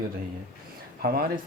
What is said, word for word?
रही है। हमारे